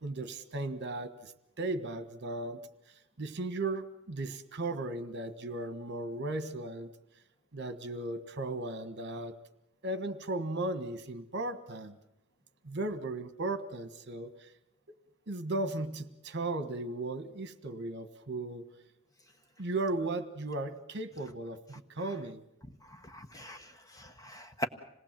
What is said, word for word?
understand that stay back don't define you're discovering that you are more resilient, that you throw and that even throw money is important, very very important. So it doesn't to tell the whole history of who you are, what you are capable of becoming.